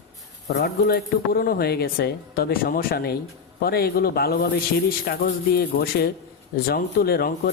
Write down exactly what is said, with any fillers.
রডগুলো একটু পুরনো হয়ে গেছে, তবে সমস্যা নেই। পরে এগুলো ভালোভাবে শিরিষ কাগজ দিয়ে ঘষে জং তুলে রং করে